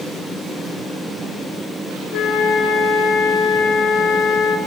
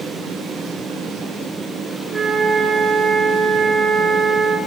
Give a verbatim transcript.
(no speech)